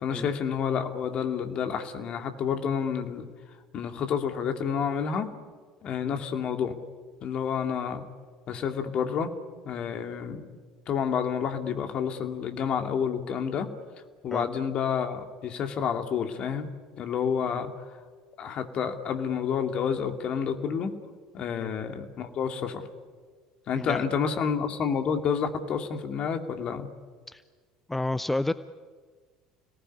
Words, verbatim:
فانا مم. شايف ان هو لا، هو ده ال- ده الاحسن يعني. حتى برضه انا من ال... من الخطط والحاجات اللي انا اعملها آه، نفس الموضوع، اللي هو انا اسافر بره. طبعا بعد ما الواحد يبقى خلص الجامعة الاول والكلام ده، اه. وبعدين بقى يسافر على طول، فاهم؟ اللي هو حتى قبل موضوع الجواز او الكلام ده كله، آه، موضوع السفر. يعني انت انت يعني مثلا اصلا موضوع الجواز ده حتى اصلا في دماغك ولا؟ اه، سؤال ده